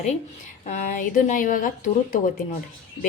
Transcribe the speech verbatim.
ರೀ. ಇದನ್ನು ಇವಾಗ ತುರು ತೊಗೋತೀನಿ ನೋಡಿರಿ.